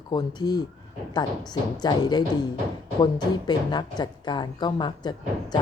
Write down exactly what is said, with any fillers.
คนที่ตัดสินใจได้ดีคนที่เป็นนักจัดการก็มักจะจ